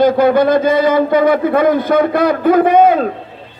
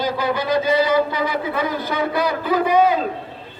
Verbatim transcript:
করবে না যে অন্তর্বর্তীকালীন সরকার দুর্বল,